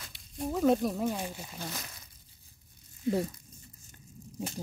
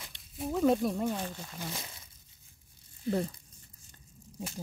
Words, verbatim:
โอ้ยเม็ดนี่ไม่ใหญ่เลยพี่น้องเบิ่ง